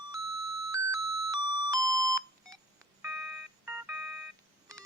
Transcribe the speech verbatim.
(no speech)